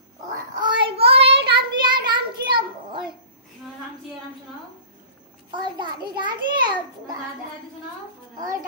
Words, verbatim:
और बोल राम सिया राम सिया बोल। हाँ राम सिया राम सुनाओ। और दादी दादी दादी दादी सुनाओ। और